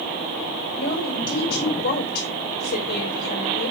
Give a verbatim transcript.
"No, indeed you won't," said Lady Cecilia.